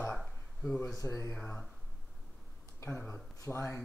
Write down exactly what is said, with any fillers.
who was a uh, kind of a flying